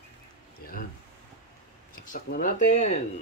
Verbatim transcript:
Yan. Saksak na natin.